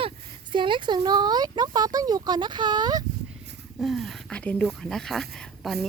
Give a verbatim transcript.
เสียงเล็กเสียงน้อยน้องปาต้องอยู่ก่อนนะคะอ่ะเดินดูก่อนนะคะตอนนี้